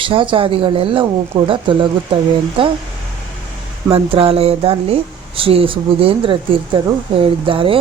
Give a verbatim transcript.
ಪಿಶಾಚಾದಿಗಳೆಲ್ಲವೂ ಕೂಡ ತೊಲಗುತ್ತವೆ ಅಂತ ಮಂತ್ರಾಲಯದಲ್ಲಿ ಶ್ರೀ ಸುಬುಧೇಂದ್ರ ತೀರ್ಥರು ಹೇಳಿದ್ದಾರೆ.